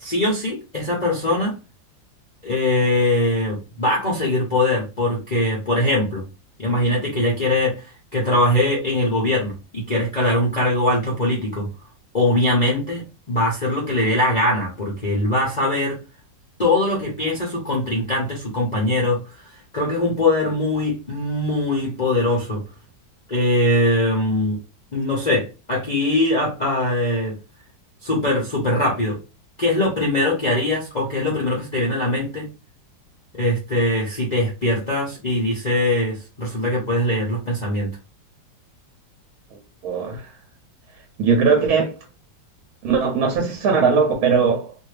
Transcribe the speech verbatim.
sí o sí esa persona eh, va a conseguir poder, porque, por ejemplo, imagínate que ella quiere que trabaje en el gobierno y quiere escalar un cargo alto político. Obviamente va a hacer lo que le dé la gana, porque él va a saber todo lo que piensa su contrincante, su compañero. Creo que es un poder muy, muy poderoso. Eh, no sé, aquí a- a- eh, súper, súper rápido. ¿Qué es lo primero que harías o qué es lo primero que se te viene a la mente este, si te despiertas y dices, resulta que puedes leer los pensamientos? Uf. Yo creo que, no, no sé si sonará loco, pero